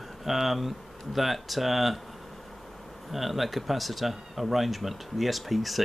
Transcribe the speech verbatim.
um, that uh, uh, that capacitor arrangement, the S P C.